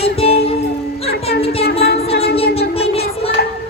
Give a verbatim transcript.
akan mencapai selanjutnya terpilih semua.